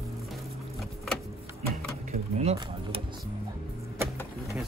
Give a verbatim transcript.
이렇게 하면은 안 들어갔습니다. 이렇게 해서